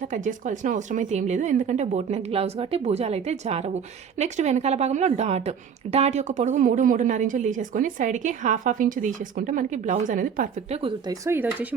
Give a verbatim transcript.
Cut చేసుకోవాల్సిన అవసరం అయితే ఏం లేదు, ఎందుకంటే బోట్ నెక్ బ్లౌజ్ కాబట్టి భుజాలు అయితే జారవు. నెక్స్ట్ వెనకాల భాగంలో డాట్ డాట్ యొక్క పొడవు మూడు మూడున్నర ఇంచులు తీసేసుకొని సైడ్కి హాఫ్ హాఫ్ ఇంచు తీసేసుకుంటే మనకి బ్లౌజ్ అనేది పర్ఫెక్ట్గా కుదురుతాయి. సో ఇది వచ్చేసి